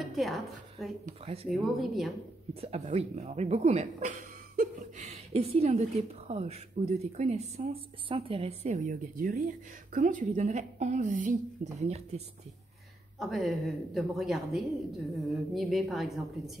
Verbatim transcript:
Le théâtre, oui. Presque. Mais on rit bien. Ah bah oui, on rit beaucoup même. Et si l'un de tes proches ou de tes connaissances s'intéressait au yoga du rire, comment tu lui donnerais envie de venir tester? Ah ben, de me regarder, de mimer par exemple une série.